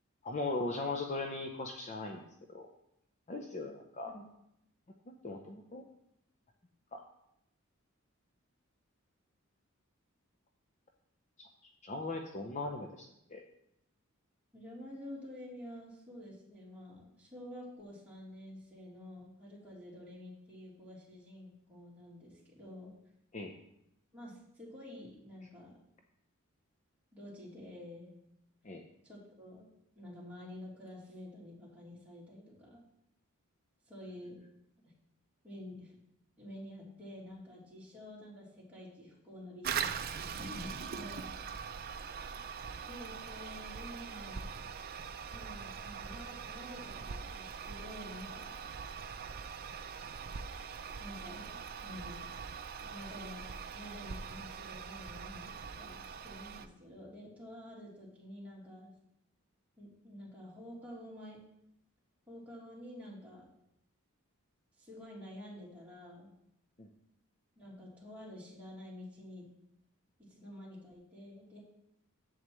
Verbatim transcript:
あ、もうお邪魔女ドレミ詳しく知らないんですけど、あれですよね、なんか、うん。え、これってもともと、あ、ジャジャンルってどんなアニメでしたっけ？ジャマ女ドレミはそうですね。まあ、小学校さんねん生の春風ドレミっていう子が主人公なんですけど、ええ、まあ、すごいなんか、ドジで、ええ、ちょっとなんか周りのクラスメートにバカにされたりとか、そういう目に、目にあって、なんか自称なんか世界一不幸な美少女なんですけど、で、それで、まあ、なんかラライブとかすごいなんか、なんか、なんだろう、流れが、流れの気持ちでどんどんどんどんとかするんですけど、で、とある時になんか、んなんか放課後前、放課後になんか、すごい悩んでたら、うん、なんかとある知らない道にいつの間にかいて、で、